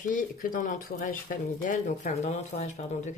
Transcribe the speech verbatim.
Puis que dans l'entourage familial, donc enfin dans l'entourage pardon de